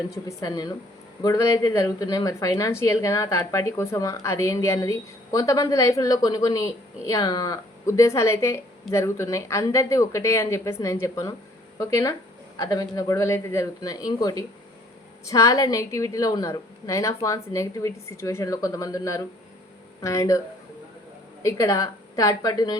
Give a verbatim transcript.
చూపిస్తాను నేను. గొడవలు అయితే జరుగుతున్నాయి. మరి ఫైనాన్షియల్గా థర్డ్ పార్టీ కోసమా అదేంటి అన్నది కొంతమంది లైఫ్లలో కొన్ని కొన్ని ఉద్దేశాలు అయితే జరుగుతున్నాయి. అందరిది ఒకటే అని చెప్పేసి నేను చెప్పను, ఓకేనా? అర్థమవుతున్న గొడవలు అయితే జరుగుతున్నాయి. ఇంకోటి, చాలా నెగిటివిటీలో ఉన్నారు. నైన్ ఆఫ్ వాన్స్ నెగిటివిటీ సిచ్యువేషన్లో కొంతమంది ఉన్నారు. అండ్ ఇక్కడ థర్డ్ పార్టీ